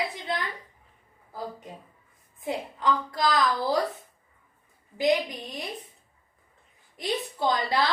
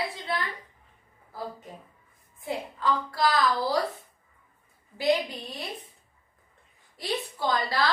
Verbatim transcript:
children? Okay. Say, a cow's babies is called a